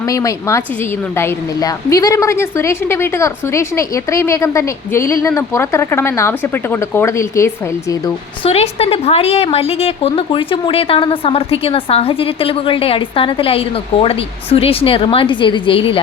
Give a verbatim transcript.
അമ്മയുമായി match ചെയ്യുന്നുണ്ടായിരുന്നില്ല. വിവരമറിഞ്ഞ സുരേഷിന്റെ വീട്ടുകാർ സുരേഷിനെ എത്രയും വേഗം തന്നെ ജയിലിൽ നിന്നും പുറത്തിറക്കണമെന്നാവശ്യപ്പെട്ടുകൊണ്ട് കോടതിയിൽ കേസ് ഫയൽ ചെയ്തു. സുരേഷ് തന്റെ ഭാര്യയായ മല്ലികയെ കൊന്നു കുഴിച്ചു മൂടിയതാണെന്ന് സമർത്ഥിക്കുന്ന സാഹചര്യ തെളിവുകളുടെ അടിസ്ഥാനത്തിലായിരുന്നു കോടതി സുരേഷിനെ റിമാൻഡ് ചെയ്ത് ജയിലിൽ